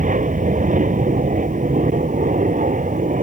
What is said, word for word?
(no speech)